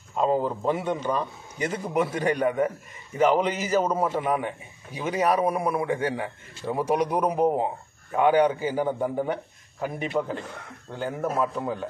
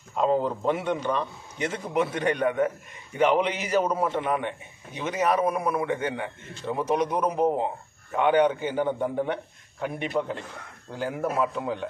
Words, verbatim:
அவன் ஒரு பந்துன்றான். எதுக்கு பந்துனே இல்லாத இது அவ்வளோ ஈஸியாக விட மாட்டேன் நான். இவரையும் யாரும் ஒன்றும் பண்ண முடியாது. என்ன ரொம்ப தொலை தூரம் போவோம். யார் யாருக்கு என்னென்ன தண்டனை கண்டிப்பாக கிடைக்கும். இதில் எந்த மாற்றமும் இல்லை.